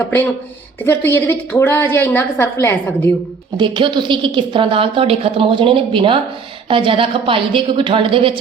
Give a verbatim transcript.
ਕੱਪੜੇ ਨੂੰ ਤੇ ਫਿਰ ਤੁਸੀਂ ਇਹਦੇ ਵਿੱਚ ਥੋੜਾ ਜਿਹਾ ਇੰਨਾ ਕੁ ਸਰਫ ਲੈ ਸਕਦੇ ਹੋ। ਦੇਖਿਓ ਤੁਸੀਂ ਕਿ ਕਿਸ ਤਰ੍ਹਾਂ ਦਾਗ ਤੁਹਾਡੇ ਖਤਮ ਹੋ ਜਾਣੇ ਨੇ ਬਿਨਾਂ ਜ਼ਿਆਦਾ ਖਪਾਈ ਦੇ, ਕਿਉਂਕਿ ਠੰਡ ਦੇ ਵਿੱਚ